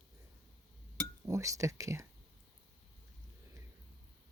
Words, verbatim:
Ось таке.